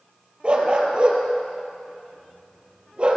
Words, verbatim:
(no speech)